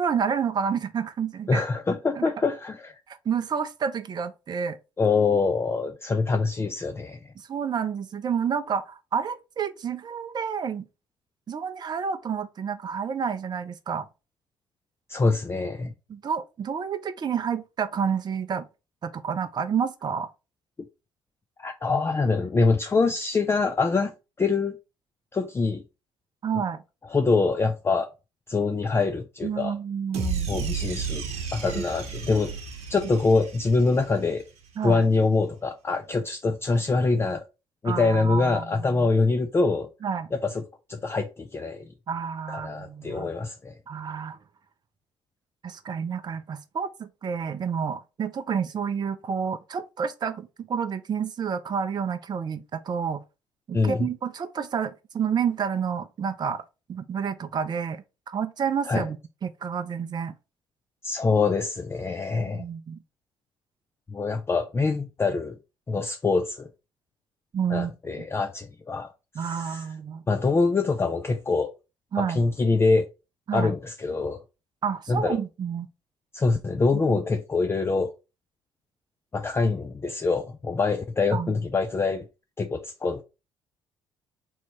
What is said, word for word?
プロになれるのかなみたいな感じで。なんか、無双してた時があって。おお、それ楽しいですよね。そうなんです。でもなんか、あれって自分でゾーンに入ろうと思ってなんか入れないじゃないですか。そうですね。どどういう時に入った感じだったとかなんかありますか？あ、どうなんだろう。でも調子が上がってる時はい。ほど、やっぱゾーンに入るっていうーうか、もうん。ビジネス当たるなって。でも、ちょっとこう自分の中で不はい。安に思うとか、あ、今日ちょっと調子悪いな、みたいなのがあ頭をよぎると、あ、はい。やっぱそこちょっと入っていけないあかなって思いますね。あ、ああ。確かになんかやっぱスポーツって、でも、ね、特にそういうこう、ちょっとしたところで点数が変わるような競技だと、余計にうん。こうちょっとしたそのメンタルのなんか、ブブレとかで変わっちゃいますよ、はい。結果が全然。そうですね。うん。もうやっぱメンタルのスポーツうん。なんで、アーチェリーは。ああ。ま、道具とかも結構、ま、はい。ピンキリであはい。るんですけど、あ、そうなんなんだろう。ですね。そうですね、道具も結構色々ま、高いんですよ。もうバイ大学あ。の時バイト代結構突っ込ん